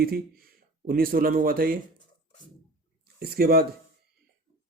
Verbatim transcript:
थी, उन्नीस सोलह में हुआ था ये। इसके बाद